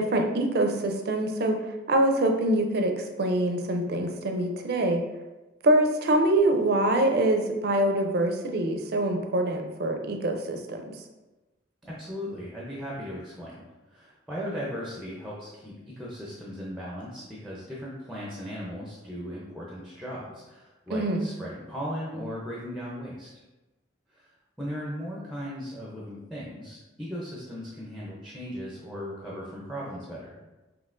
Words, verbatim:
different ecosystems, so I was hoping you could explain some things to me today. First, tell me, why is biodiversity so important for ecosystems? Absolutely, I'd be happy to explain. Biodiversity helps keep ecosystems in balance because different plants and animals do important jobs, like Mm-hmm. spreading pollen or breaking down waste. When there are more kinds of living things, ecosystems can handle changes or recover from problems better.